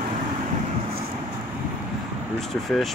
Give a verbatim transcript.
Roosterfish